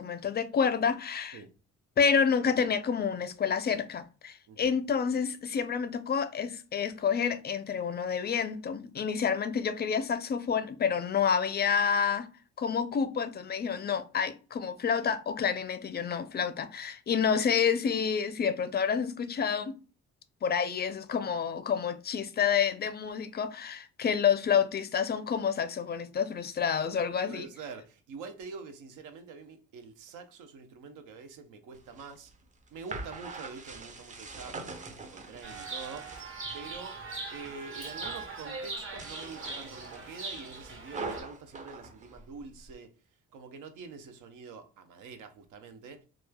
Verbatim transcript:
instrumentos de cuerda, Sí. pero nunca tenía como una escuela cerca. Ujú. Entonces siempre me tocó es- escoger entre uno de viento. Inicialmente yo quería saxofón, pero no había como cupo, entonces me dijeron, no, hay como flauta o clarinete, y yo no, flauta. Y no sé si, si de pronto habrás escuchado por ahí, eso es como, como chiste de, de músico, que los flautistas son como saxofonistas frustrados o algo Puede así. ser. Igual te digo que sinceramente a mí mi- el saxo es un instrumento que a veces me cuesta más. Me gusta mucho, viste, me gusta mucho el jazz, me gusta mucho el Coltrane y todo, pero eh, en algunos contextos no me gusta tanto como queda y en ese sentido la flauta siempre la sentí más dulce, como que no tiene ese sonido a madera justamente,